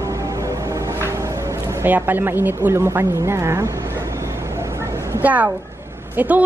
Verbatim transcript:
Kaya pala mainit ulo mo kanina, ha? Ikaw, ito